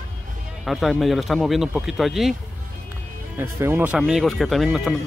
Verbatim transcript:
Ahorita medio lo están moviendo un poquito allí. Este, unos amigos que también están,